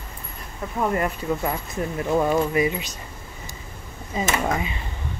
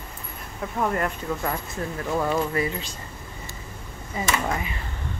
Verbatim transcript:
I probably have to go back to the middle elevators. Anyway.